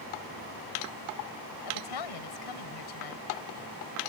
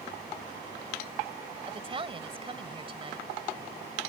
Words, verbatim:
A battalion is coming here tonight.